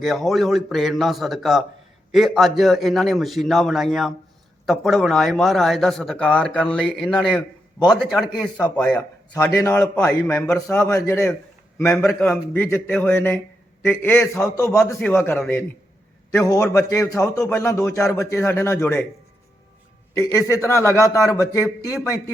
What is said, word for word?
ਕਿ ਹੌਲੀ ਹੌਲੀ ਪ੍ਰੇਰਨਾ ਸਦਕਾ ਇਹ ਅੱਜ ਇਹਨਾਂ ਨੇ ਮਸ਼ੀਨਾਂ ਬਣਾਈਆਂ, ਤੱਪੜ ਬਣਾਏ। ਮਹਾਰਾਜ ਦਾ ਸਤਿਕਾਰ ਕਰਨ ਲਈ ਇਹਨਾਂ ਨੇ ਵੱਧ ਚੜ੍ਹ ਕੇ ਹਿੱਸਾ ਪਾਇਆ। ਸਾਡੇ ਨਾਲ ਭਾਈ ਮੈਂਬਰ ਸਾਹਿਬ ਜਿਹੜੇ ਮੈਂਬਰ ਵੀ ਜਿੱਤੇ ਹੋਏ ਨੇ ਤੇ ਇਹ ਸਭ ਤੋਂ ਵੱਧ ਸੇਵਾ ਕਰਦੇ ਨੇ ਤੇ ਹੋਰ ਬੱਚੇ ਸਭ ਤੋਂ ਪਹਿਲਾਂ ਦੋ ਚਾਰ ਬੱਚੇ ਸਾਡੇ ਨਾਲ ਜੁੜੇ ਤੇ ਇਸੇ ਤਰ੍ਹਾਂ ਲਗਾਤਾਰ ਬੱਚੇ ਤੀਹ ਪੈਂਤੀ